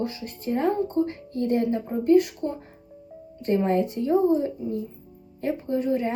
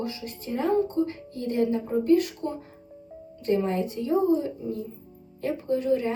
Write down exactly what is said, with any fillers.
О шостій ранку йде на пробіжку, займається йогою. Ні. Я покажу реально.